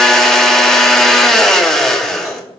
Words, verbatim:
(no speech)